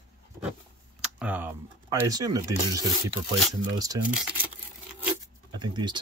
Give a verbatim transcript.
Um, I assume that these are just going to keep replacing those tins. I think these